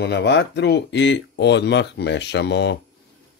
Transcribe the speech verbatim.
na vatru i odmah mešamo.